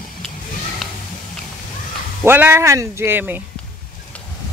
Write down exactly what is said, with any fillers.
What our hand, Jamie?